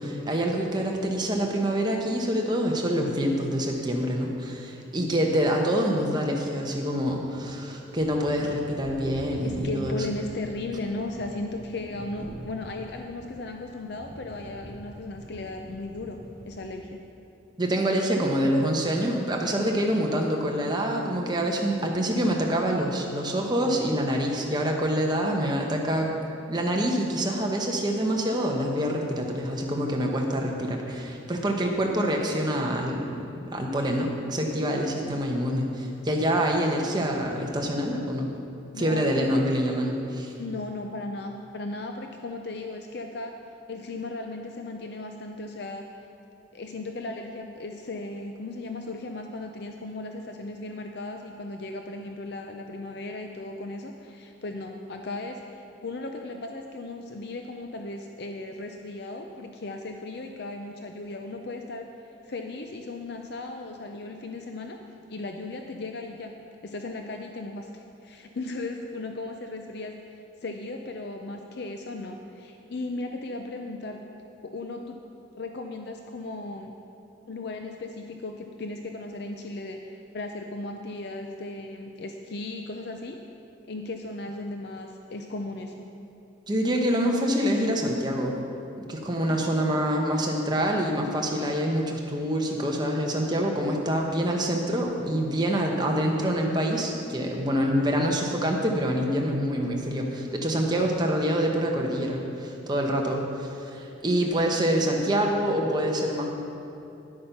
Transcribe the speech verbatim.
Hay algo que caracteriza la primavera aquí, sobre todo, son los vientos de septiembre, ¿no? Y que te, a todos nos da alergia, así como que no puedes respirar bien. Es que el polen es terrible, ¿no? O sea, siento que a uno, bueno, hay algunos que están acostumbrados, pero hay algunas personas que le dan muy duro esa alergia. Yo tengo alergia como de los once años, a pesar de que he ido mutando con la edad, como que a veces al principio me atacaba los, los ojos y la nariz, y ahora con la edad me ataca la nariz y quizás a veces si es demasiado las vías respiratorias, así como que me cuesta respirar. Pero es porque el cuerpo reacciona al, al polen, ¿no? Se activa el sistema inmune. ¿Y allá hay alergia estacional o no? Fiebre de Lennox que le llaman. No, no, para nada, para nada, porque como te digo, es que acá el clima realmente se mantiene bastante, o sea, siento que la alergia, es, eh, ¿cómo se llama? Surge más cuando tenías como las estaciones bien marcadas y cuando llega, por ejemplo, la, la primavera y todo con eso, pues no, acá es, uno lo que le pasa es que uno vive como tal vez eh, resfriado porque hace frío y cae mucha lluvia, uno puede estar feliz, hizo un asado o salió el fin de semana y la lluvia te llega y ya, estás en la calle y te mojaste, entonces uno como se resfría seguido, pero más que eso no. Y mira que te iba a preguntar, uno, tú recomiendas como un lugar en específico que tú tienes que conocer en Chile para hacer como actividades de esquí y cosas así? ¿En qué zona es donde más es común eso? Yo diría que lo más fácil es ir a Santiago, que es como una zona más, más central y más fácil. Ahí hay muchos tours y cosas en Santiago, como está bien al centro y bien adentro en el país, que bueno, en verano es sofocante, pero en invierno es muy muy frío. De hecho, Santiago está rodeado de pura cordillera todo el rato. Y puede ser Santiago o puede ser más